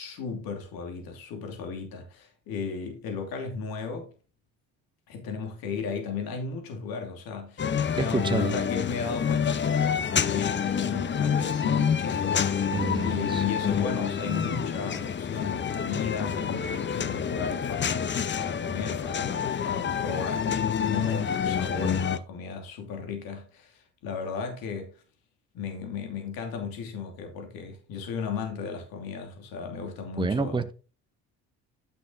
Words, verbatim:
súper suavita, súper suavita. Eh, el local es nuevo, eh, tenemos que ir ahí también. Hay muchos lugares, o sea, escucha que me he dado cuenta y eso es bueno, o sea, hay mucha comida, muchas comidas súper ricas. La verdad que me, me, me encanta muchísimo, que porque yo soy un amante de las comidas, o sea, me gusta Bueno, pues mucho.